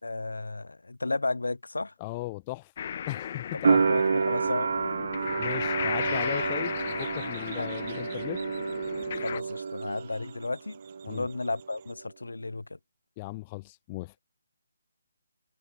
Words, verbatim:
آه، انت اللعبة عاجباك صح؟ اه تحفه. تحفه. خلاص. ماشي، ابعت لي عليها طيب، فكك من ال- من الانترنت. خلاص قشطة، انا هعدي عليك دلوقتي ونقعد مم. نلعب بقى ونسهر طول الليل وكده. يا عم خلص موافق.